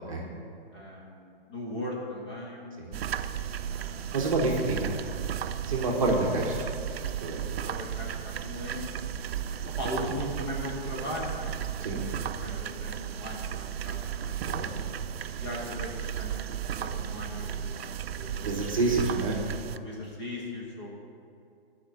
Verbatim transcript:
no Word também. Sim. Mas uma dica, sim, uma fora de teste. Acho, acho que também. Opa, o outro também para o trabalho. Sim. Exercícios, não é? Exercícios, ou